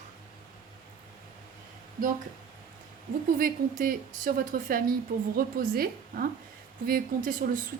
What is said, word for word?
Donc, vous pouvez compter sur votre famille pour vous reposer. Hein. Vous pouvez compter sur le soutien